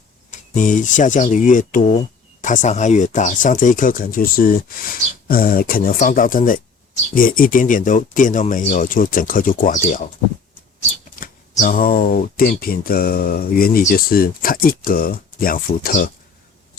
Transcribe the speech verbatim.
你下降的越多，它伤害越大。像这一颗可能就是，呃，可能放到真的连一点点都电都没有，就整颗就挂掉。然后电瓶的原理就是它一格两伏特，